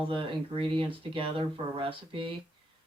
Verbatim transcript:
all the ingredients together for a recipe.